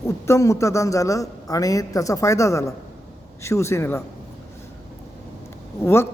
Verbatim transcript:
उत्तम मतदान झालं आणि त्याचा फायदा झाला शिवसेनेला. वक्त